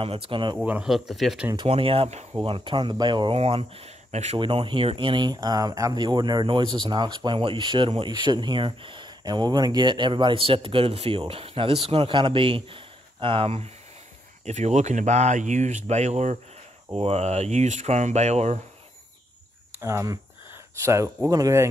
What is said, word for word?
It's gonna we're gonna hook the fifteen twenty up. We're gonna turn the baler on, make sure we don't hear any um, out of the ordinary noises, and I'll explain what you should and what you shouldn't hear. And we're gonna get everybody set to go to the field. Now this is gonna kind of be, um, if you're looking to buy a used baler or a used chrome baler. Um, so we're gonna go ahead and